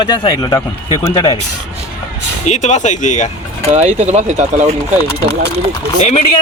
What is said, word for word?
त्या साईडला टाकून फेकून तर डायरेक्ट इथं बसायचं आहे का? इथं तर बसायचं आता लावून काय इथं